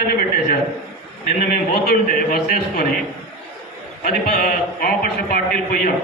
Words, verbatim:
పెట్టేశారు. నిన్న మేము పోతుంటే బస్సు వేసుకొని పది వామపక్ష పార్టీలు పోయాం.